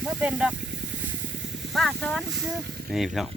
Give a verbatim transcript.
เมื่อเป็นดอกป้าซ้อนคือนี่พี่น้อง